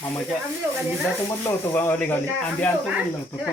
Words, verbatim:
मामाच्या मधलं होतं वाले गावले आंबे आणतो म्हणलं होतं.